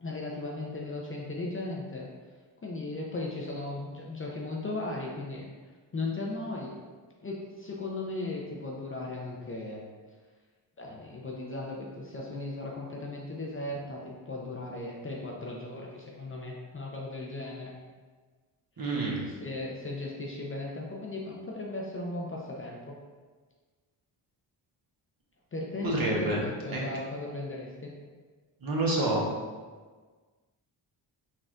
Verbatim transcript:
relativamente veloce e intelligente. Quindi, e poi ci sono gio- giochi molto vari, quindi non ti annoi. E secondo me ti può durare anche, beh, ipotizzando che tu sia su un'isola completamente deserta, ti può durare tre quattro giorni, secondo me, una cosa del genere. Mm. Se, se gestisci bene il tempo, quindi po- potrebbe essere un buon passatempo. Per te invece, Potrebbe. Ecco, cosa, cosa prenderesti? non lo so.